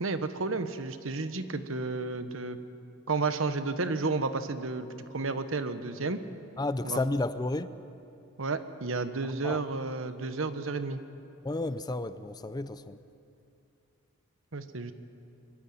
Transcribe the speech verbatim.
Non, il y a pas de problème. Je, je t'ai juste dit que de, de- quand on va changer d'hôtel, le jour où on va passer de- du premier hôtel au deuxième, Ah, donc on va, Samy l'a floré? ouais, il y a deux Ah. heures, euh, deux heures, deux heures et demie. Ouais, ouais, mais ça, ouais, on savait de toute façon. Ouais, c'était juste.